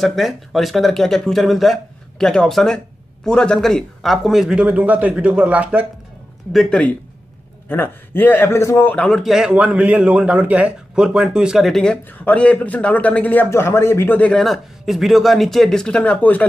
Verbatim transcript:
सकते हैं और इसके अंदर क्या क्या फ्यूचर मिलता है, क्या क्या ऑप्शन है, पूरा जानकारी आपको मैं इस वीडियो में दूंगा, तो इस वीडियो को लास्ट तक देखते रहिए, है ना। ये एप्लीकेशन को डाउनलोड किया है, वन मिलियन लोगों ने डाउनलोड किया है, फोर पॉइंट टू इसका रेटिंग है। और ये एप्लीकेशन डाउनलोड करने के लिए आप जो हमारे ये वीडियो देख रहे हैं ना, इस वीडियो का नीचे डिस्क्रिप्शन में आपको इसका